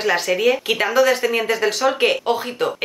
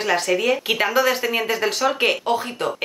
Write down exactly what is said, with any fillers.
la serie, quitando Descendientes del Sol, que, ojito,